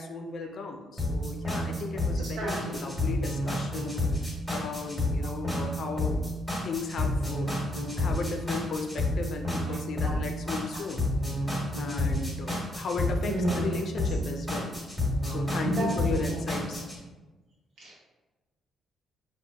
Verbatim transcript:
soon will come. So yeah, I think it was a very lovely discussion around, you know, how things have uh, have a different perspective when people say that let's meet soon, and uh, how it affects the relationship as well. So thank you for your insights.